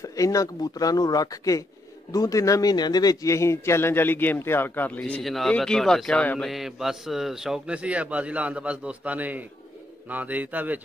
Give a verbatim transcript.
इन्हां कबूतरां नूं रख के दो तीन महीनों दे विच ही असीं चैलेंज वाली गेम तैयार कर ली सी। जनाब की वाकया होया? बस शौक नहीं सी बाजी लाने दा, बस दोस्तां ने नां दे दित्ता विच